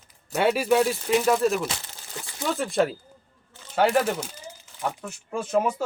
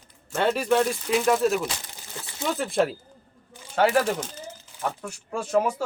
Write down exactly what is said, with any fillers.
Varieties varieties print আছে। দেখুন exclusive sari, শাড়িটা দেখুন, আর সমস্ত